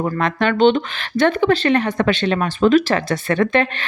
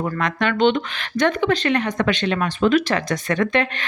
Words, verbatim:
ಮಾತನಾಡ್ಬೋದು. ಜಾತಕ ಪರಿಶೀಲನೆ, ಹಸ್ತ ಪರಿಶೀಲನೆ ಮಾಡಿಸ್ಬೋದು. ಚಾರ್ಜಸ್ ಇರುತ್ತೆ.